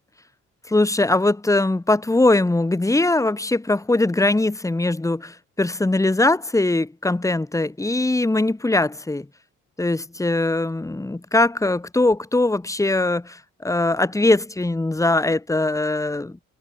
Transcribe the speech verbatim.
Слушай, а вот, эм, по-твоему, где вообще проходит граница между персонализацией контента и манипуляцией? То есть, эм, как, э, кто кто вообще, э, ответственен за это? Э